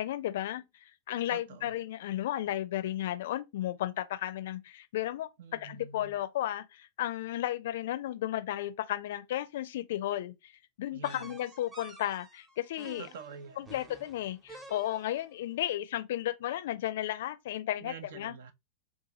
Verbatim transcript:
Ganyan 'di ba? Ang Totoo. library nga ano, ang library nga noon pumupunta pa kami ng biro mo taga Mm. Antipolo ako, ah, ang library nun nung dumadayo pa kami ng Quezon City Hall, dun pa kami Yes. nagpupunta kasi Totoo yan. kumpleto dun, eh. Oo, ngayon hindi, eh, isang pindot mo lang nandiyan na lahat sa internet 'di Nandiyan ba? na.